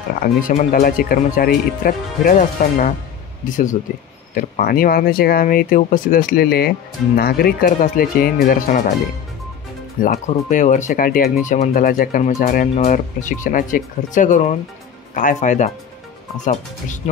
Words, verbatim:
अग्निशमन दलाचे कर्मचारी इतरात फिरत असताना दिसत होते, तर पाणी मारण्याचे काम इथे उपस्थित असलेले नागरिक करत असल्याचे निदर्शनात आले. लाखो रुपये वर्षकाठी अग्निशमन दलाच्या कर्मचाऱ्यांवर प्रशिक्षणाचे खर्च करून काय फायदा, असा प्रश्न